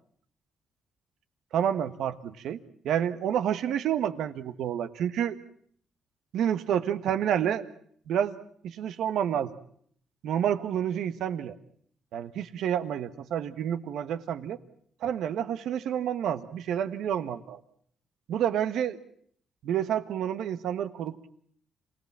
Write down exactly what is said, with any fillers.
Tamamen farklı bir şey. Yani ona haşır neşir olmak bence burada olay. Çünkü Linux'ta atıyorum terminalle biraz içi dışı olman lazım. Normal kullanıcıysan bile. Yani hiçbir şey yapmayacaksın. Sadece günlük kullanacaksan bile terminalle haşır neşir olman lazım. Bir şeyler biliyor olman lazım. Bu da bence bireysel kullanımda insanları korktu.